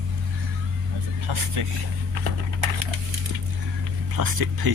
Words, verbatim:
There's a plastic, plastic piece